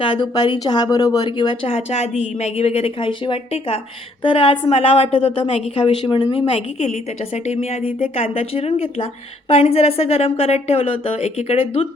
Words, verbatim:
का दुपारी चहाबरोबर किंवा चहाच्या आधी मॅगी वगैरे खायची वाटते का? तर आज मला वाटत होतं मॅगी खावीशी म्हणून मी मॅगी केली. त्याच्यासाठी मी आधी इथे कांदा चिरून घेतला, पाणी जरासं गरम करत ठेवलं होतं. एकीकडे दूध